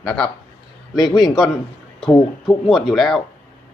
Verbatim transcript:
นะครับเลขวิ่งก็ถูกทุกงวดอยู่แล้ว